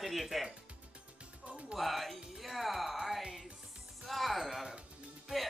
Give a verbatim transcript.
Did you think? Oh, uh, yeah, I saw that a bit.